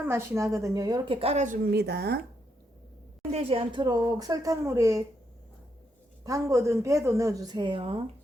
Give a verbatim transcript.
맛이 나거든요. 이렇게 깔아줍니다. 되지 않도록 설탕물에 담궈둔 배도 넣어주세요.